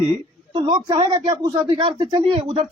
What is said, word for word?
तो लोग चाहेगा कि आप उस अधिकार से चलिए उधर